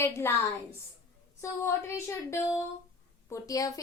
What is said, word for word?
red lines. So what we should do? Put your